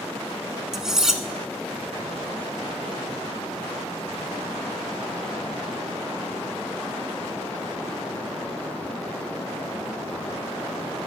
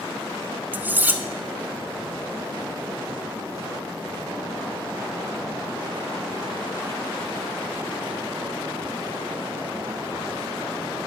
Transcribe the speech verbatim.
(no speech)